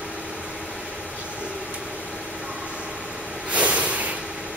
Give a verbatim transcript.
(no speech)